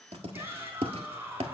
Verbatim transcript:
(no speech)